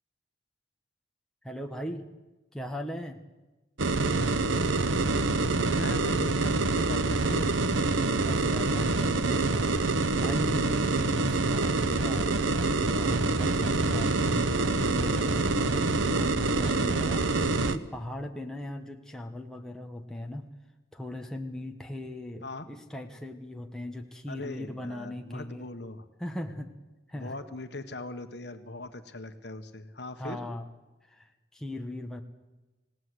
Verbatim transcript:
Hello भाई। क्या हाल है? यार भाई सब कुछ बढ़िया है। बस यार बढ़िया ही रहना। भाई मुझे एक ना क्या अ, कंसर्न था कि मेरे दोस्त ने फ़ोन किया कि पहाड़ पे ना यार जो चावल वगैरह होते हैं ना, थोड़े से मीठे हाँ। इस टाइप से भी होते हैं जो खीर अरे वीर यार बनाने के मत लिए। बोलो। बहुत मीठे चावल होते हैं यार, बहुत अच्छा लगता है उसे। हाँ फिर। हाँ, खीर वीर बन